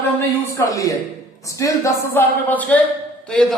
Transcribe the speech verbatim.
हमने यूज कर ली है, स्टिल दस हजार रुपए बच गए, तो ये